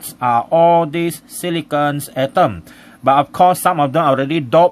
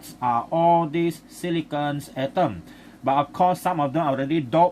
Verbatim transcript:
are all these silicon atoms. But of course, some of them already doped